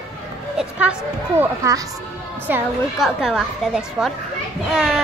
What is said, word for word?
It's past quarter past, so we've got to go after this one. Uh,